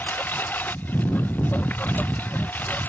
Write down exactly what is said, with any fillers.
(no speech)